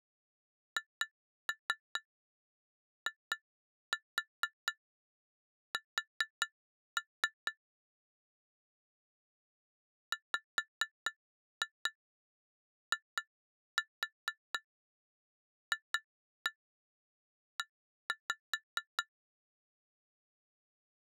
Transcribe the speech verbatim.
(no speech)